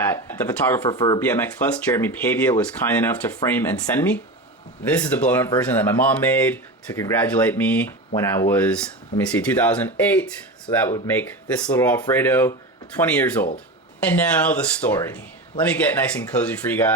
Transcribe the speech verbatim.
that the photographer for B M X Plus, Jeremy Pavia, was kind enough to frame and send me. This is the blown up version that my mom made to congratulate me when I was, let me see, two thousand eight. So that would make this little Alfredo twenty years old. And now the story. Let me get nice and cozy for you guys.